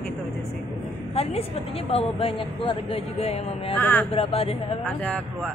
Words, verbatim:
Gitu aja sih. Hari ini sepertinya bawa banyak keluarga juga ya Mam ya. Ada ah, beberapa ada ada keluar